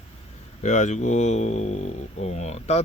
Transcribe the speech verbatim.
그래가지고 어, 따